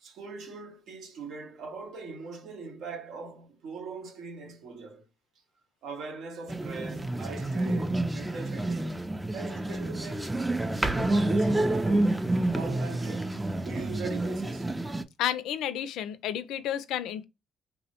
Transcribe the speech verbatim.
School should teach students about the emotional impact of prolonged screen exposure, awareness of stress, eye strain, and mental health. As students may feel overwhelmed or anxious due to the devices. And in addition, educators can